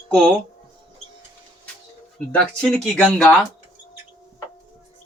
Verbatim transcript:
को दक्षिण की गंगा